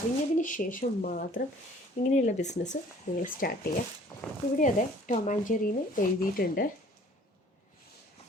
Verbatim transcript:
അറിഞ്ഞതിന് ശേഷം മാത്രം ഇങ്ങനെയുള്ള ബിസിനസ് നിങ്ങൾ സ്റ്റാർട്ട് ചെയ്യുക. ഇവിടെ അതെ ടോം ആൻഡ് ജെറിന്ന് എഴുതിയിട്ടുണ്ട്.